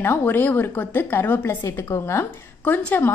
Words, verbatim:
ஒரே ஒரு கொத்து கருவேப்பிலை சேர்த்துக்கோங்க. கொஞ்சமா